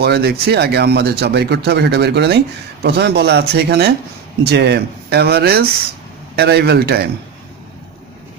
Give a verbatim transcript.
পরে দেখছি, আগে আমাদের যা বের করতে হবে সেটা বের করে নেই। প্রথমে বলা আছে এখানে যে অ্যাভারেজ অ্যারাইভাল টাইম,